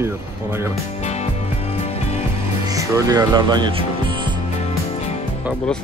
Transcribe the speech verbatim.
Ona göre. Şöyle yerlerden geçiyoruz. Ha, burası